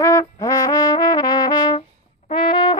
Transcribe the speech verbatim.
(no speech)